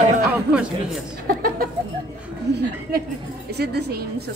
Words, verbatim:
Oh, of course, yes. Is it the same? So